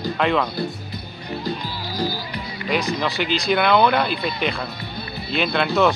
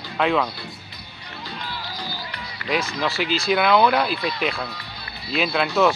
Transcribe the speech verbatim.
Ahí van. ¿Ves? No sé qué hicieron ahora y festejan. Y entran todos.